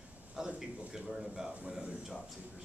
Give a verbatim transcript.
Other people could learn about what other job seekers